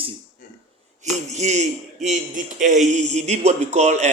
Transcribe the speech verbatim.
He he he he, uh, he, he did what we call. Uh,